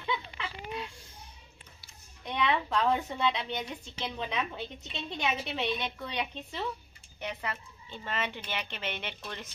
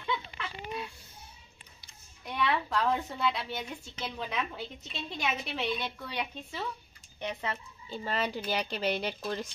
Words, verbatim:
এয়া বাহৰ চুঙাত আমি আজি চিকেন বনাম এই চিকেন খিনি আগতে মেৰিনেট কৰি ৰাখিছো এয়া চাওক ইমান ধুনীয়াকৈ মেৰিনেট কৰিছো